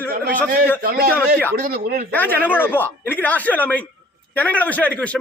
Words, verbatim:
ഞാൻ ജനങ്ങളോടൊപ്പം എനിക്ക് രാഷ്ട്രീയമല്ല മെയിൻ, ജനങ്ങളുടെ വിഷയമായിരിക്കും വിഷയം.